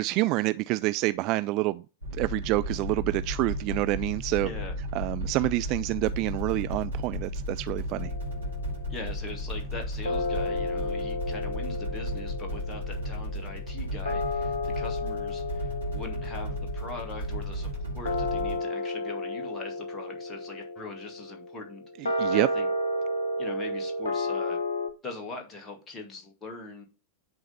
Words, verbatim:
there's humor in it because they say behind a little every joke is a little bit of truth. You know what I mean? So Yeah. um, some of these things end up being really on point. That's that's really funny. Yeah, so it's like that sales guy, you know, he kind of wins the business, but without that talented I T guy, the customers wouldn't have the product or the support that they need to actually be able to utilize the product. So it's like everyone's just as important. Y- And I Yep. think, you know, maybe sports uh, does a lot to help kids learn